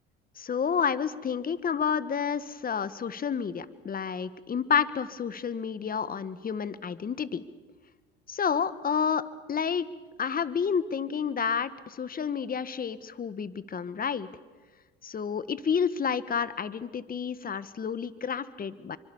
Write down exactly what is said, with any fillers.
So I was thinking about this uh, social media, like impact of social media on human identity. So, uh, like I have been thinking that social media shapes who we become, right? So it feels like our identities are slowly crafted by